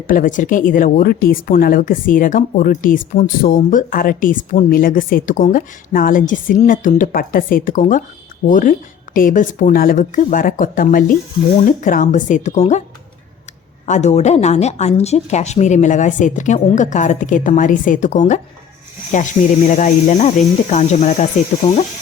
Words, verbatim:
அடுப்பில் வச்சுருக்கேன். இதில் ஒரு டீஸ்பூன் அளவுக்கு சீரகம், ஒரு டீஸ்பூன் சோம்பு, அரை டீஸ்பூன் மிளகு சேர்த்துக்கோங்க. நாலஞ்சு சின்ன துண்டு பட்டை சேர்த்துக்கோங்க. ஒரு டேபிள் ஸ்பூன் அளவுக்கு வர கொத்தமல்லி, மூணு கிராம்பு சேர்த்துக்கோங்க. அதோடு நான் அஞ்சு காஷ்மீரி மிளகாய் சேர்த்துருக்கேன். உங்கள் காரத்துக்கு ஏற்ற மாதிரி சேர்த்துக்கோங்க. காஷ்மீரி மிளகாய் இல்லைன்னா ரெண்டு காஞ்ச மிளகாய் சேர்த்துக்கோங்க.